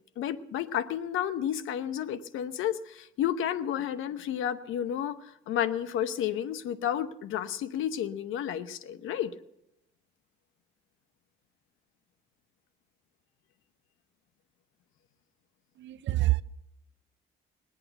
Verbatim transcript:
by by cutting down these kinds of expenses, you can go ahead and free up, you know money for savings without drastically changing your lifestyle, right?